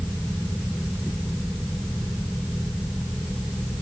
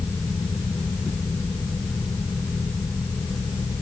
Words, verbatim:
(no speech)